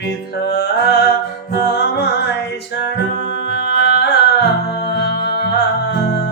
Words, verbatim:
বৃথা আমায় ছাড়া।